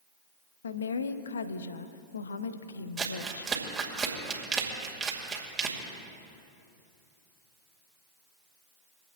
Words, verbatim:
By Maryam Khadija Muhammad became